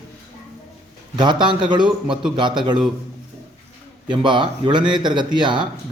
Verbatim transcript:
ಘಾತಾಂಕಗಳು ಮತ್ತು ಘಾತಗಳು ಎಂಬ ಏಳನೇ ತರಗತಿಯ